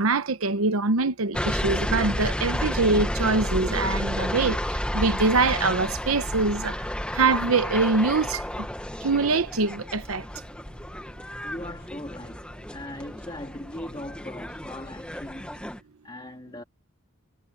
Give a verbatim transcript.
dramatic environmental issues, but the everyday choices and the way we design our spaces have a a huge cumulative effect. You are so right. Uh, it's the aggregate of uh, small actions and uh,